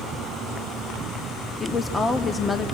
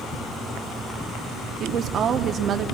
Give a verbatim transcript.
It was all his mother